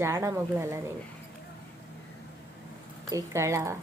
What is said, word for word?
ಜಾಣ ಮಗಳಲ್ಲ ನೀನು. ಈ ಕಳ